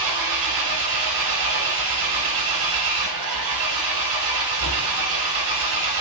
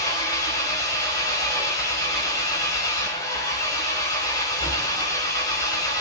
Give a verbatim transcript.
(no speech)